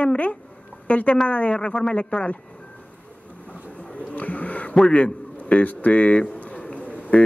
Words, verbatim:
el tema de reforma electoral. Muy bien. Este...